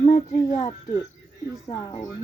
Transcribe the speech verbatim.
မတ်တရတစ်ဤစာကို